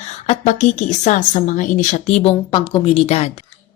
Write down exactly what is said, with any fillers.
at pakikiisa sa mga inisyatibong pangkomunidad.